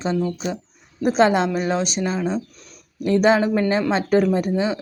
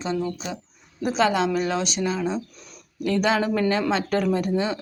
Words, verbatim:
കഴിക്കാൻ നോക്കുക. ഇത് കലാമിൻ ലോഷനാണ്. ഇതാണ് പിന്നെ മറ്റൊരു മരുന്ന്,